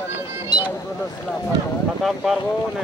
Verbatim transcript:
काम करबो